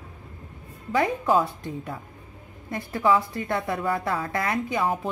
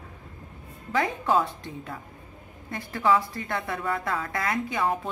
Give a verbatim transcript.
by cos theta. Next cos theta తర్వాత tan కి opposite